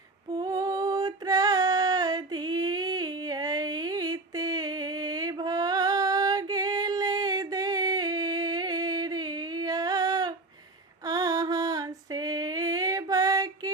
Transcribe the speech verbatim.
पुत्रादियैते भागेल देरिया अहाँ से